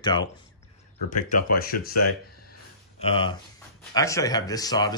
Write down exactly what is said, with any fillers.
out, or picked up, I should say. Uh, actually, I have this saw. This